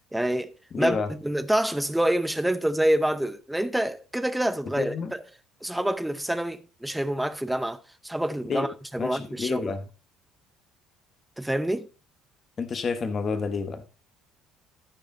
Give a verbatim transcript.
يعني ما ليه بقى؟ بنقطعش، بس اللي هو ايه، مش هنفضل زي بعض، لان انت كده كده هتتغير. انت صحابك اللي في ثانوي مش هيبقوا معاك في جامعه، صحابك اللي في جامعه ليه مش هيبقوا معاك في ماشي ليه الشغل. بقى؟ انت فاهمني؟ انت شايف الموضوع ده ليه بقى؟